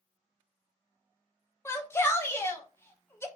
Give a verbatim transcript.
We'll kill you!